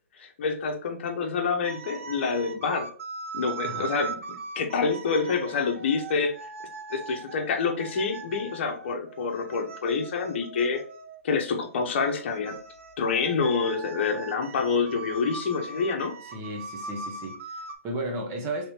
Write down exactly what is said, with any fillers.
Me estás contando solamente la del bar. No me o Ajá. sea, ¿qué tal estuvo el juego? O sea, ¿los viste? ¿Es estuviste cerca? Lo que sí vi, o sea, por por por por Instagram vi que que les tocó pausar, es que había truenos, eh, relámpagos, llovió durísimo ese día, ¿no? Sí, sí, sí, sí, sí. Pues bueno, no, esa vez